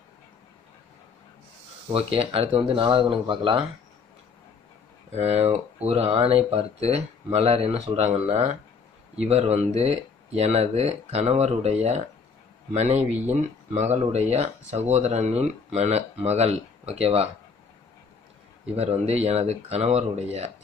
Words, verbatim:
Okay, அடுத்து வந்து நாலாவது கணக்கு பார்க்கலாம். ஒரு ஆணை பார்த்து மலர் என்ன சொல்கிறாங்கன்னா, இவர் வந்து எனது கணவருடைய மனைவியின் மகளுடைய சகோதரனின் மன மகள். ஓகேவா, இவர் வந்து எனது கணவருடைய